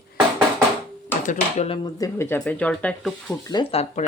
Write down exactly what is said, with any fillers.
এতটুকু জলের মধ্যে হয়ে যাবে। জলটা একটু ফুটলে তারপরে